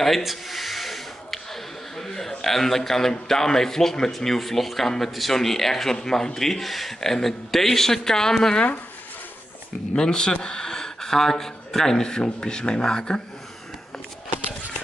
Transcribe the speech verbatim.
En dan kan ik daarmee vloggen met de nieuwe vlogcamera, met de Sony Ericsson Mark drie. En met deze camera, mensen, ga ik treinenfilmpjes mee maken.